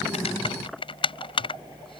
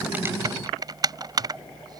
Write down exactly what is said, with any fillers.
(no speech)